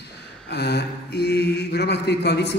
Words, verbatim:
I v rámci tej koalície